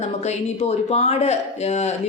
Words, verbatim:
നമുക്ക് ഇനിയിപ്പോൾ ഒരുപാട്